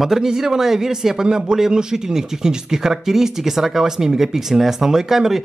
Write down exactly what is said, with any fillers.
Модернизированная версия, помимо более внушительных технических характеристик и сорокавосьмимегапиксельной основной камеры,